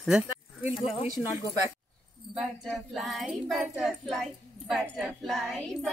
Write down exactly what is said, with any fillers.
We'll go, we should not go back. Butterfly, butterfly, butterfly, butterfly.